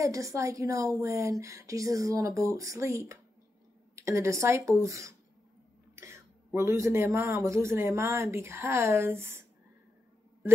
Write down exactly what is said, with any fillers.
Just like, you know, when Jesus was on a boat asleep and the disciples were losing their mind, was losing their mind because